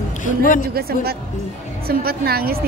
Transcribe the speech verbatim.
Bunda juga sempat sempat nangis nih.